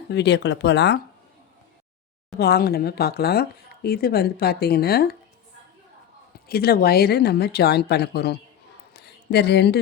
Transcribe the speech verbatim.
வீடியோக்குள்ளே போகலாம். வாங்க நம்ம பார்க்கலாம். இது வந்து பார்த்திங்கன்னா இதில் ஒயரை நம்ம ஜாயின் பண்ண போகிறோம். இந்த ரெண்டு